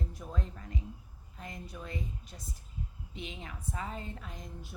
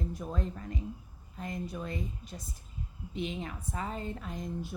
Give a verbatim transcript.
enjoy running. I enjoy just being outside. I enjoy